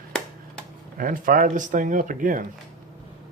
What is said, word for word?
and fire this thing up again.